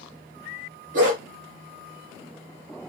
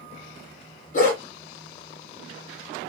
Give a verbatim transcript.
(no speech)